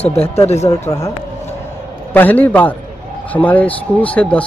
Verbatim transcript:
से बेहतर रिजल्ट रहा। पहली बार हमारे स्कूल से दस